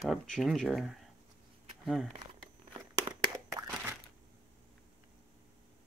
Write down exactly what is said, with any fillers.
Dark ginger. Huh.